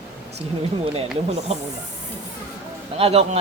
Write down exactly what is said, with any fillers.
Sige mo muna yan. Lumunok ka muna. Nang agaw ka nga